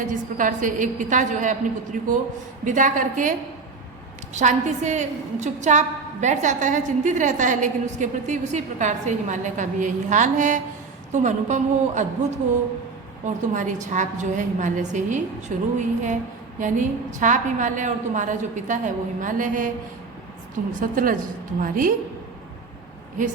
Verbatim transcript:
जिस प्रकार से एक पिता जो है अपनी पुत्री को विदा करके शांति से चुपचाप बैठ जाता है, चिंतित रहता है, लेकिन उसके प्रति उसी प्रकार से हिमालय का भी यही हाल है। तुम अनुपम हो, अद्भुत हो और तुम्हारी छाप जो है हिमालय से ही शुरू हुई है, यानी छाप हिमालय और तुम्हारा जो पिता है वो हिमालय है। तुम सतलज तुम्हारी